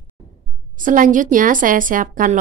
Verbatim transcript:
Selanjutnya saya siapkan